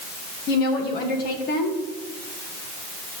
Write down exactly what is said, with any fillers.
You know what you undertake then?